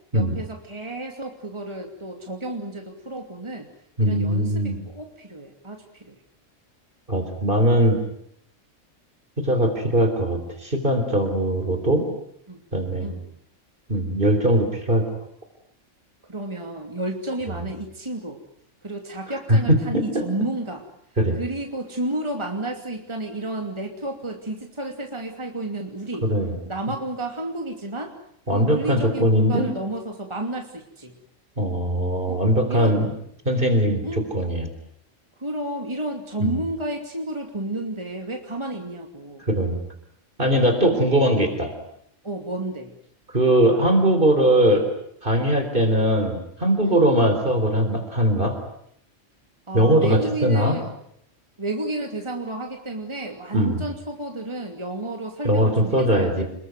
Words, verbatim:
음. 옆에서 계속 그거를 또 적용 문제도 풀어보는 이런 연습이 음, 꼭 필요해. 아주 필요해. 맞아. 많은 투자가 필요할 것 같아. 시간적으로도, 음, 그다음에 음. 음, 열정도 필요할 것 그러면 열정이 같고. 많은 이 친구, 그리고 자격증을 탄 이 전문가, 그래, 그리고 줌으로 만날 수 있다는 이런 네트워크 디지털 세상에 살고 있는 우리, 그래. 남아공과 한국이지만 그 완벽한 물리적인 공간을 조건인데, 넘어서서 만날 수 있지. 어, 어? 이런, 완벽한 선생님 응? 조건이야. 그럼 이런 음, 전문가의 친구를 돕는데 왜 가만히 있냐고. 그러니까. 아니, 나 또 궁금한 게 있다. 어, 뭔데? 그 한국어를 강의할 때는 응. 한국어로만 수업을 한- 하는가? 아, 영어도 같이 쓰나? 외국인을 외국인을 대상으로 하기 때문에 완전 음, 초보들은 영어로 영어를 설명을 좀 좀 해줘야 돼. 써줘야지.